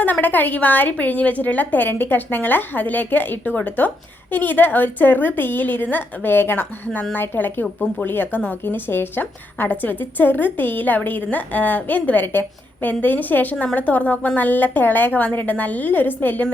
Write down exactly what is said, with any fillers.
നമ്മുടെ കഴുകി വാരി പിഴിഞ്ഞ് വെച്ചിട്ടുള്ള തെരണ്ടി കഷ്ണങ്ങൾ അതിലേക്ക് ഇട്ട് കൊടുത്തു. ഇനി ഇത് ഒരു ചെറു തീയിലിരുന്ന് വേകണം. നന്നായിട്ട് ഇളക്കി ഉപ്പും പുളിയൊക്കെ നോക്കിയതിന് ശേഷം അടച്ച് വെച്ച് ചെറു തീയിൽ അവിടെ ഇരുന്ന് വെന്ത് വരട്ടെ. വെന്തതിന് ശേഷം നമ്മൾ തുറന്ന് നോക്കുമ്പോൾ നല്ല തിളയൊക്കെ വന്നിട്ടുണ്ട്. നല്ലൊരു സ്മെല്ലും